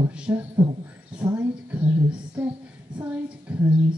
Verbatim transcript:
Washer, full, side, close, step, side, close.